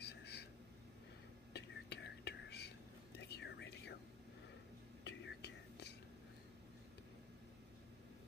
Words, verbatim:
to your characters if you're reading them to your kids.